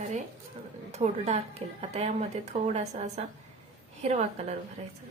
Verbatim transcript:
थोडं डार्क केलं. आता यामध्ये थोडासा असा हिरवा कलर भरायचा.